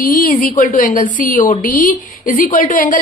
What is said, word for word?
is equal to angle C O D is equal to angle